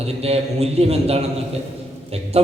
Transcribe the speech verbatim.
അതിൻ്റെ മൂല്യം എന്താണെന്നൊക്കെ വ്യക്തം